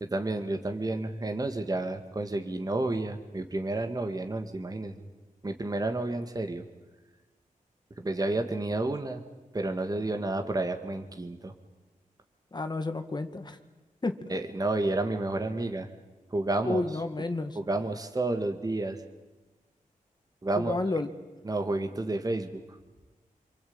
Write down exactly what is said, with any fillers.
Yo también, yo también en once ya conseguí novia, mi primera novia en once, imagínense. Mi primera novia en serio. Porque pues ya había tenido una, pero no se dio nada por allá como en quinto. Ah, no, eso no cuenta. Eh, no, y era mi mejor amiga. Uy, Jugamos, no, menos. jugamos todos los días. Jugamos, Jugaban LOL. no, jueguitos de Facebook.